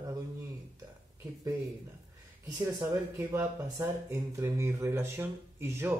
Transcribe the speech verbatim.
a Doñita, qué pena. Quisiera saber qué va a pasar entre mi relación y yo.